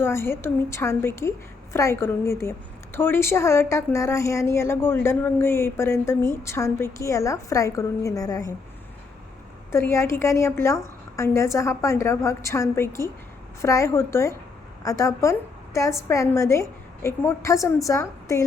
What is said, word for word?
जो आहे तो मी छानपैकी फ्राय करून घेते. थोडीशी हळद टाकणार आहे आणि याला गोल्डन रंग येईपर्यंत मी छानपैकी याला फ्राय करून घेणार आहे. तर या ठिकाणी आपला अंड्याचा हा पांढरा भाग छानपैकी फ्राय होतो आहे. आता आपण त्याच पॅनमध्ये एक मोठा चमचा तेल